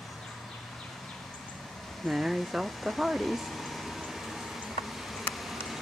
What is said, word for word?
There he's off to Hardee's.